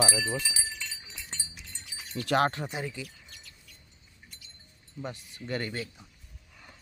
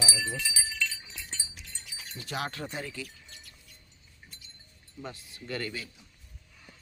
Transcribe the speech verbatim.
बारा दिवस हिची अठरा तारीख आहे. बस गरीब एकदम.